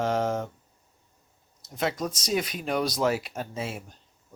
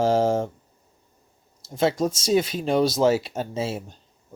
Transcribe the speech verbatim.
Uh, in fact, let's see if he knows, like, a name.